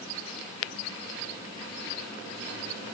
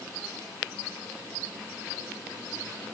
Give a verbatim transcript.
(no speech)